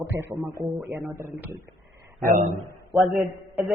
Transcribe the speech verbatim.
performer go yeah Northern Cape. Um, yeah. Was it